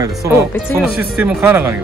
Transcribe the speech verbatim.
そのそのシステムを買わなあかんよ。